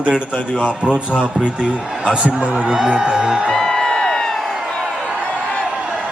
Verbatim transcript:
ಅಂತ ಹೇಳ್ತಾ ಇದೀವಿ. ಆ ಪ್ರೋತ್ಸಾಹ ಪ್ರೀತಿ ಆ ಸಿನಿಮಾದಲ್ಲಿ ಇರಲಿ ಅಂತ ಹೇಳ್ತಾ